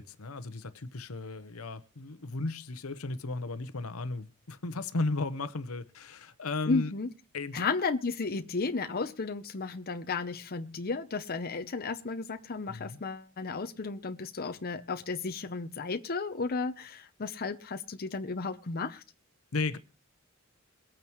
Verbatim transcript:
Jetzt, ne? Also dieser typische, ja, Wunsch, sich selbstständig zu machen, aber nicht mal 'ne Ahnung, was man überhaupt machen will. Ähm, Mhm. ey, d Kam dann diese Idee, 'ne Ausbildung zu machen, dann gar nicht von dir, dass deine Eltern erst mal gesagt haben: „Mach erst Mhm. mal 'ne Ausbildung, dann bist du auf 'ne auf der sicheren Seite“, oder weshalb hast du die dann überhaupt gemacht? Ne, g